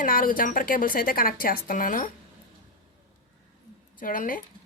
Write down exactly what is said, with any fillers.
నాలుగు jumper cables అయితే connect చేస్తున్నాను చూడండి.